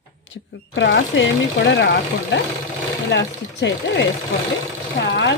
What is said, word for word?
Cross ఏమీ కూడా రాకుండా ఇలా స్టిచ్ అయితే వేసుకోండి. చాలా